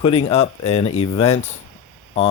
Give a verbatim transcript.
putting up an event